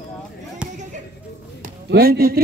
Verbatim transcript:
twenty-three.